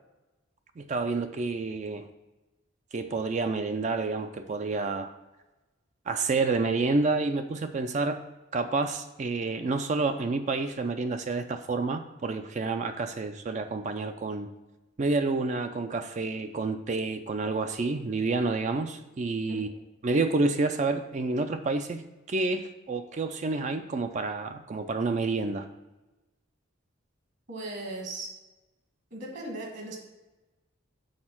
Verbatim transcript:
Estaba viendo qué, qué podría merendar, digamos, qué podría hacer de merienda y me puse a pensar, capaz, eh, no solo en mi país la merienda sea de esta forma, porque en general acá se suele acompañar con media luna, con café, con té, con algo así, liviano, digamos, y me dio curiosidad saber en otros países qué es o qué opciones hay como para, como para una merienda. Pues depende.